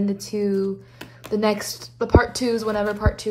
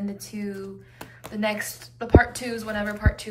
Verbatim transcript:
to the next, the part twos whenever part two